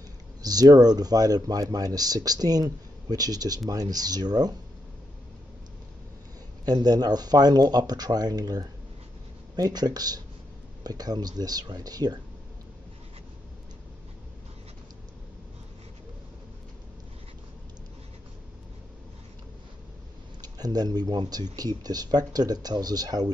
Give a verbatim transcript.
zero divided by minus sixteen, which is just minus zero. And then our final upper triangular matrix becomes this right here. And then we want to keep this vector that tells us how we